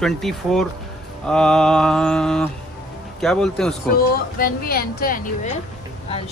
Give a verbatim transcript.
Twenty four क्या बोलते हैं उसको? So when we enter anywhere, I'll